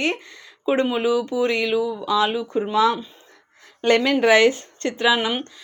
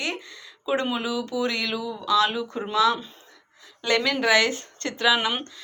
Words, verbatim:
కుడుములు, పూరీలు, ఆలు కుర్మా, లెమన్ రైస్, చిత్రాన్నం,